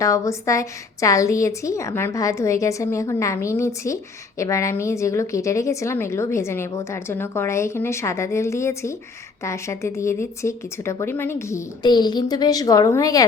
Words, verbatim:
থাকা অবস্থায় চাল দিয়েছি। আমার ভাত হয়ে গেছে, আমি এখন নামিয়ে নিচ্ছি। এবার আমি যেগুলো কেটে রেখেছিলাম এগুলো ভেজে নেব। তার জন্য কড়াই এখানে সাদা তেল দিয়েছি, তার সাথে দিয়ে দিচ্ছি কিছুটা পরিমাণে ঘি। তেল কিন্তু বেশ গরম হয়ে গেছে।